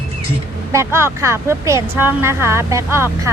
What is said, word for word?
แบ็คออกค่ะเพื่อเปลี่ยนช่องนะคะแบ็คออกค่ะ